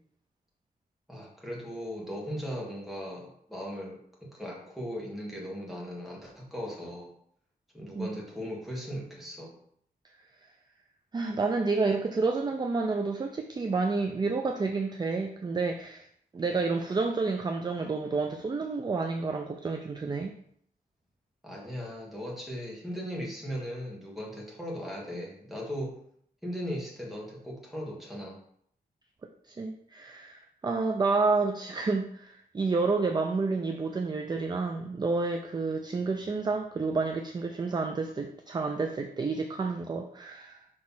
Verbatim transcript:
아, 그래도 너 혼자 뭔가 마음을 끙끙 앓고 있는 게 너무 나는 안타까워서 좀 음. 누구한테 도움을 구했으면 좋겠어. 아, 나는 네가 이렇게 들어주는 것만으로도 솔직히 많이 위로가 되긴 돼. 근데 내가 이런 부정적인 감정을 너무 너한테 쏟는 거 아닌가란 걱정이 좀 드네. 아니야, 너같이 힘든 일 있으면은 누구한테 털어놔야 돼. 나도 힘든 일 있을 때 너한테 꼭 털어놓잖아. 그치? 아, 나 지금 이 여러 개 맞물린 이 모든 일들이랑 너의 그 진급 심사, 그리고 만약에 진급 심사 안 됐을 때, 잘 안 됐을 때 이직하는 거,